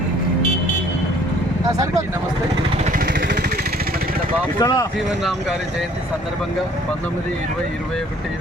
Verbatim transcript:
నమస్తే. మన ఇక్కడ బాబు జీవన్ రామ్ గారి జయంతి సందర్భంగా పంతొమ్మిది ఇరవై ఇరవై ఒకటి